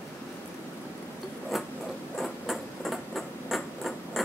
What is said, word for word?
(no speech)